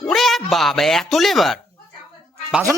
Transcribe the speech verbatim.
ওরে বাবা, এত লেবার! বাসন